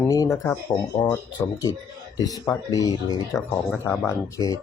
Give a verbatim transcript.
นี้นะครับผมออสสมจิตติสภักดีหรือเจ้าของสถาบันเค